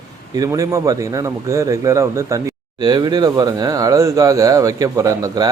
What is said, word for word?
இது மூலிமா பார்த்தீங்கன்னா நமக்கு ரெகுலராக வந்து தண்ணி. இந்த வீடியோவில் பாருங்கள், அழகுக்காக வைக்க போகிற இந்த கிரா